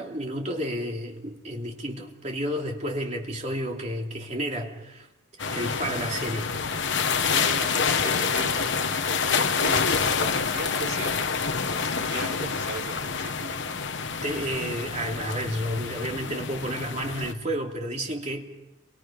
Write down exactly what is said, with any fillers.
minutos de, en distintos periodos después del episodio que, que genera, que dispara la serie. Eh, a ver, yo obviamente no puedo poner las manos en el fuego, pero dicen que